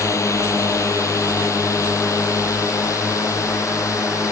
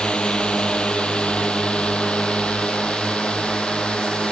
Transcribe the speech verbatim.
(no speech)